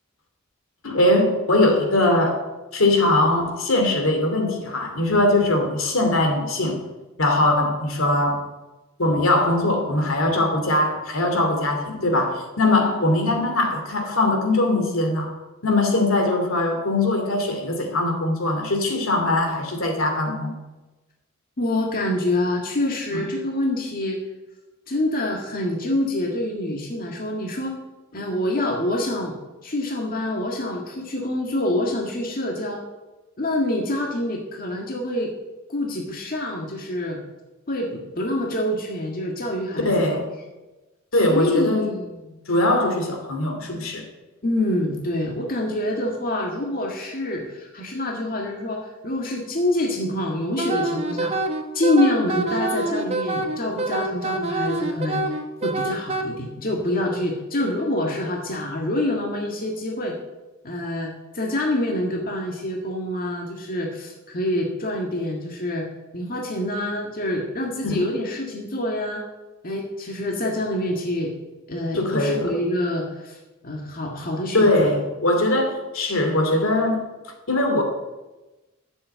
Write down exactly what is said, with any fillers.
诶，我有一个非常现实的一个问题哈，你说就是我们现代女性，然后你说我们要工作，我们还要照顾家还要照顾家庭，对吧？那么我们应该把哪个看放得更重一些呢？那么现在就是说工作应该选一个怎样的工作呢？是去上班还是在家办公？我感觉啊，确实这个嗯。问题真的很纠结。对于女性来说，你说，哎，我要我想去上班，我想出去工作，我想去社交，那你家庭里可能就会顾及不上，就是会不那么周全，就是教育孩子方对，面。对，所我觉得以主要就是小朋友，是不是？嗯，对，我感觉的话，如果是还是那句话，就是说，如果是经济情况允许的情况下，尽量能待在家里面照顾家庭、照顾孩子，可能会比较好一点。就不要去，就如果是哈，假如有那么一些机会，呃，在家里面能够办一些工啊，就是可以赚一点，就是零花钱呐、就是让自己有点嗯。事情做呀。哎，其实在家里面去，呃，就可以了。也是有一个呃好好的选择。对，我觉得是，我觉得因为我